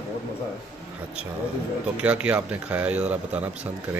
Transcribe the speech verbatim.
बहुत मज़ा है। अच्छा, तो क्या क्या आपने खाया ये ज़रा बताना पसंद करें?